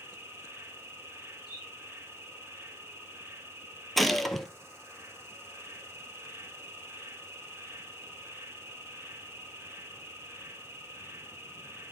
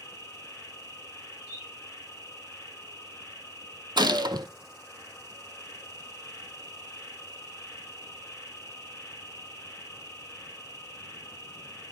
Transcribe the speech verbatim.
(no speech)